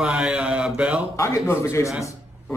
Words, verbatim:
My uh, bell. I get notifications.